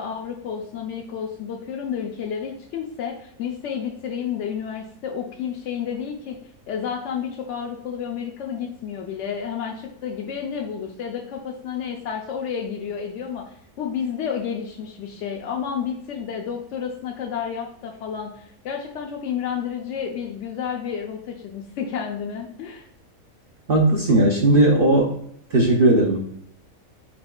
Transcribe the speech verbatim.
Avrupa olsun, Amerika olsun bakıyorum da ülkelere hiç kimse liseyi bitireyim de üniversite okuyayım şeyinde değil ki. Ya zaten birçok Avrupalı ve Amerikalı gitmiyor bile. Hemen çıktığı gibi ne bulursa ya da kafasına ne eserse oraya giriyor ediyor ama bu bizde gelişmiş bir şey. Aman bitir de doktorasına kadar yap da falan. Gerçekten çok imrendirici bir güzel bir rota çizmişti kendine. Haklısın ya. Şimdi o teşekkür ederim.